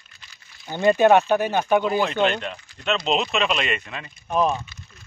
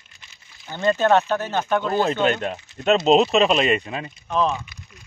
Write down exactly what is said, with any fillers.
আমি এতিয়া ৰাস্তাতে নাস্তা কৰি আছো। এটা ইতাৰ বহুত কৰে ফলাই আহিছে না নি? অ